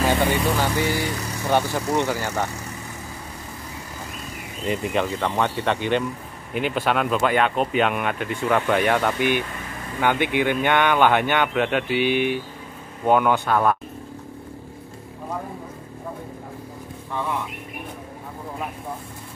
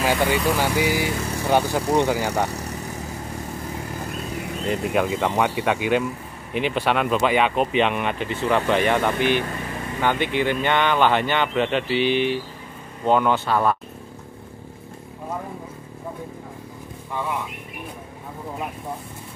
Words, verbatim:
meter itu nanti seratus sepuluh ternyata. Jadi tinggal kita muat, kita kirim. Ini pesanan Bapak Yakob yang ada di Surabaya, tapi nanti kirimnya lahannya berada di Wonosalam.